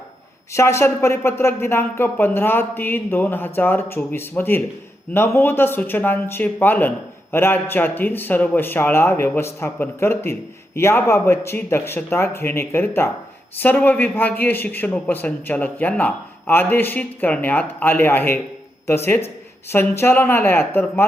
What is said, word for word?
शासन परिपत्रक दिनांक पंधरा तीन दोन हजार चोवीस मधील नमूद सूचनांचे पालन राज्यातील सर्व शाळा व्यवस्थापन करतील याबाबतची दक्षता घेण्याकरिता सर्व विभागीय शिक्षण उपसंचालक यांना आदेशित करण्यात आले आहे। तसेच संचालनालयातर्फे